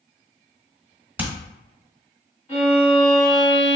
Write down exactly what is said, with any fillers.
(no speech)